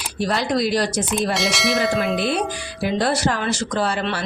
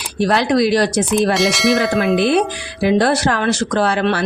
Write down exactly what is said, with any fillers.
ఇవాళ వీడియో వచ్చేసి వరలక్ష్మి వ్రతం అండి, రెండో శ్రావణ శుక్రవారం.